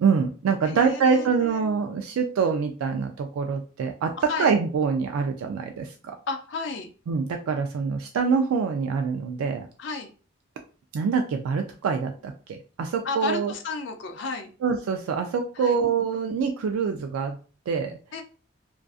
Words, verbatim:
うん、なんかだいたいそへえ。の首都みたいなところってあっあ、たかはい。い方にあるじゃないですか。あ、はい。うん、だからその下の方にあるので、はい。なんだっけ、バルト海だったっけ？あそあ、バルトこ三国、はい。そうそうそう、あそはい。こにクルーズがあって、え。